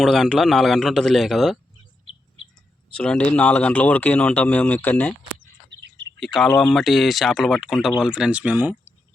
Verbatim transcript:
మూడు గంటల నాలుగు గంటలు ఉంటుంది లే కదా. చూడండి నాలుగు గంటల వరకు ఏమి ఉంటాం మేము ఇక్కడనే. ఈ కాలువ అమ్మటి చేపలు పట్టుకుంటాం వాళ్ళు ఫ్రెండ్స్ మేము.